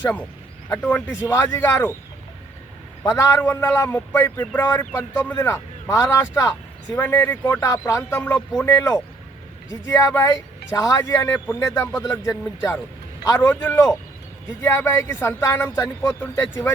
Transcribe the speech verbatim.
అటువంటి శివాజీ గారు పదహారు వందల ముప్పై ఫిబ్రవరి పంతొమ్మిదిన మహారాష్ట్ర శివనేరి కోట ప్రాంతంలో పూణేలో జిజియాబాయి షహాజీ అనే పుణ్య దంపతులకు జన్మించారు. ఆ రోజుల్లో జిజియాబాయికి సంతానం చనిపోతుంటే చివరి